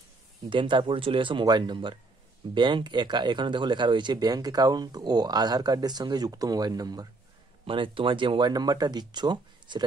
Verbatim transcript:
দেন তারপরে চলে আসো মোবাইল নাম্বার। ব্যাংক এখানে দেখো লেখা রয়েছে ব্যাংক অ্যাকাউন্ট ও আধার কার্ডের সঙ্গে যুক্ত মোবাইল নাম্বার, মানে তোমার যে মোবাইল নাম্বারটা দিচ্ছ সেটা